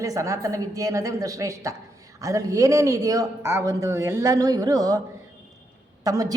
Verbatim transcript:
ಸನಾತನ ವಿದ್ಯೆ ಅನ್ನೋದೇ ಒಂದು ಶ್ರೇಷ್ಠ. ಅದರಲ್ಲಿ ಏನೇನಿದೆಯೋ ಆ ಒಂದು ಎಲ್ಲನೂ ಇವರು ತಮ್ಮ